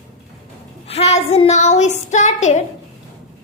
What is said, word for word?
has now started